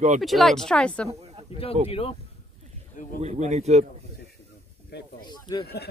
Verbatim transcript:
God, Would you um, like to try some? You don't, oh. you know? We, we need to...